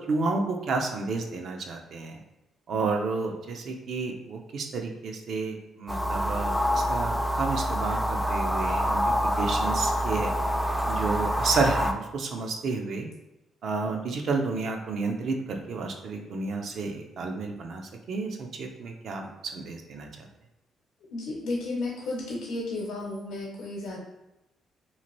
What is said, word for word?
युवाओं को क्या संदेश देना चाहते हैं? और जैसे कि वो किस तरीके से मतलब इसका कम इस्तेमाल करते हुए नोटिफ़िकेशंस के जो असर हैं, उसको समझते हुए अ, डिजिटल दुनिया को नियंत्रित करके वास्तविक दुनिया से एक तालमेल बना सकें, संक्षेप में क्या आप संदेश देना चाहते हैं? जी, देखिए मैं खुद क्योंकि एक युवा हूँ, मैं कोई ज़्यादा